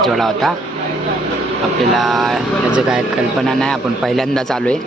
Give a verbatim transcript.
जोडा होता. आपल्याला याचं काय कल्पना नाही, आपण पहिल्यांदाच आलो आहे.